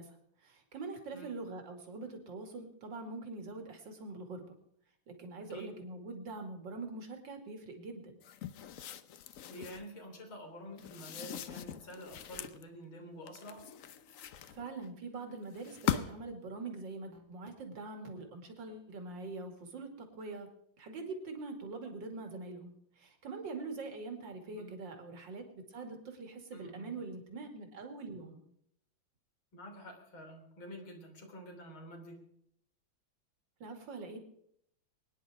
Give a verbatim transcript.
كمان اختلاف إمم. اللغة أو صعوبة التواصل طبعًا ممكن يزوّد إحساسهم بالغُربة، لكن عايزة أقول لك أكيد. إن وجود دعم وبرامج مشاركة بيفرق جدًا. هي يعني في أنشطة أو برامج في المدارس يعني بتساعد الأطفال الجداد يندمجوا أسرع؟ فعلًا في بعض المدارس بدأت عملت برامج زي مجموعات الدعم والأنشطة الجماعية وفصول التقوية، الحاجات دي بتجمع الطلاب الجداد مع زمايلهم، كمان بيعملوا زي أيام تعريفية إمم. كده أو رحلات بتساعد الطفل يحس إمم، بالأمان إمم. والانتماء من أول يوم. معاكِ حق فعلًا، جميل جدًا، شكرًا جدًا على المعلومات دي. العفو على إيه؟